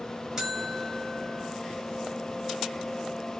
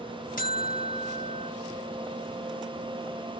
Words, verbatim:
(no speech)